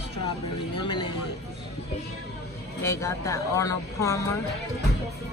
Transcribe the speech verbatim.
Strawberry lemonade. They got that Arnold Palmer.